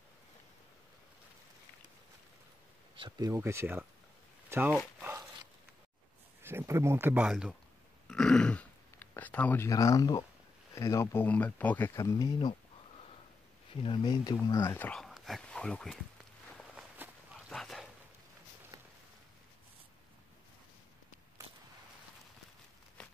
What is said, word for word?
Sapevo che c'era. Ciao! Sempre Montebaldo. Stavo girando e dopo un bel po' che cammino finalmente un altro. Eccolo qui. Guardate.